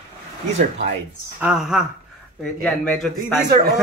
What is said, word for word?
These are tides. Aha. Yan, medyo distansya. These are all